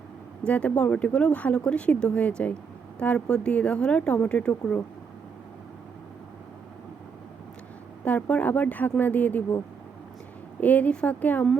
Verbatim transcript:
যাতে বরবটিগুলো ভালো করে সিদ্ধ হয়ে যায়। তারপর দিয়ে দেওয়া হলো টমেটো টুকরো। তারপর আবার ঢাকনা দিয়ে দিব। এরই ফাঁকে আম্মু